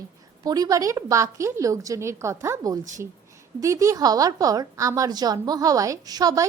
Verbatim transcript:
পরিবারের বাকি লোকজনের কথা বলছি। দিদি হওয়ার পর আমার জন্ম হওয়ায় সবাই